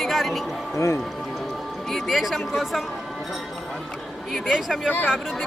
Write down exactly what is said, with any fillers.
గారిని ఈ దేశం కోసం ఈ దేశం యొక్క అభివృద్ధి